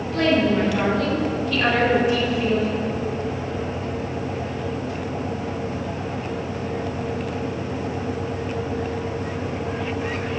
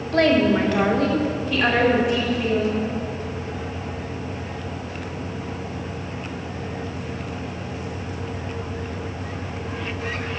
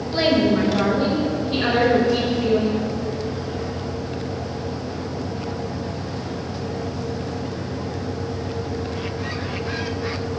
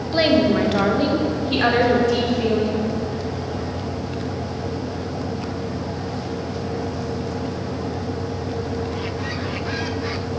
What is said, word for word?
"Blame me, my darling," he uttered with deep feeling.